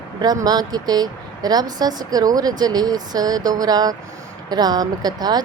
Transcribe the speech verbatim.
ब्रह्मा किते रब सस करोर जलेस दोहरा राम कथा